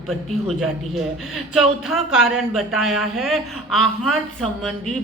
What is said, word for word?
उत्पत्ति हो जाती है। चौथा कारण बताया है आहार संबंधी